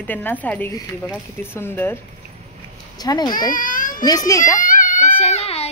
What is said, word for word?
त्यांना साडी घेतली बघा, किती सुंदर छान आहे. होत नेसली का? कशाला